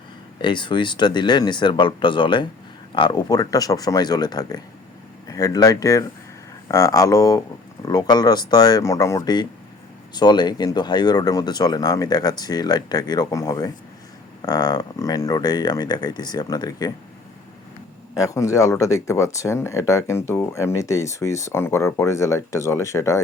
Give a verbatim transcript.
এই সুইচটা দিলে নিচের বাল্বটা জ্বলে আর উপরেরটা সবসময় জ্বলে থাকে। হেডলাইটের আলো লোকাল রাস্তায় মোটামুটি চলে, কিন্তু হাইওয়ে রোডের মধ্যে চলে না। আমি দেখাচ্ছি লাইটটা কীরকম হবে, মেন রোডেই আমি দেখাইতেছি আপনাদেরকে। এখন যে আলোটা দেখতে পাচ্ছেন এটা কিন্তু এমনিতেই সুইচ অন করার পরে যে লাইটটা জ্বলে সেটা।